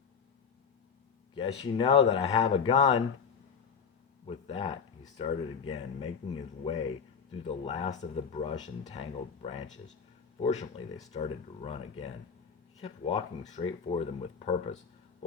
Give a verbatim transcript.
Guess you know that I have a gun. With that, he started again, making his way through the last of the brush and tangled branches. Fortunately, they started to run again. He kept walking straight for them with purpose,